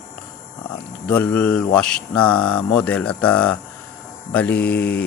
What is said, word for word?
uh, dual wash na model at uh, bali